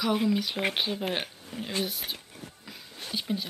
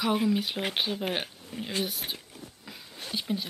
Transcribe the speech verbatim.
Kaugummis, Leute, weil ihr wisst, ich bin nicht